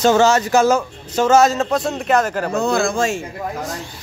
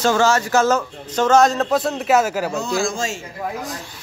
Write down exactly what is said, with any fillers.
स्वराज का लो, स्वराज ने पसंद क्या करे भाई?